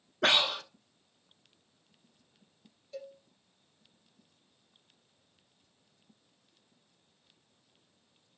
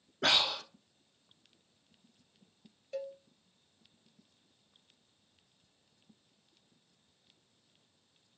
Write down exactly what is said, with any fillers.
(no speech)